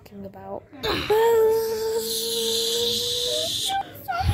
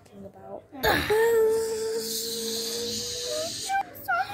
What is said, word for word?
About